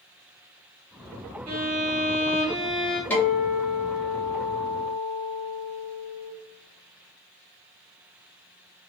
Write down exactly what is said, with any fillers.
(no speech)